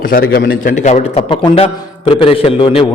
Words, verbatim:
ఒకసారి గమనించండి. కాబట్టి తప్పకుండా ప్రిపరేషన్లోనే